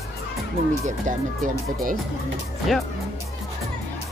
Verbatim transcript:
when we get done at the end of the day. Yep.